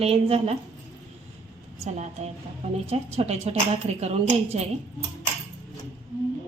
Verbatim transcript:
Plain झाला. चला आता आता आपण याच्या छोट्या छोट्या भाकरी करून घ्यायच्या आहे.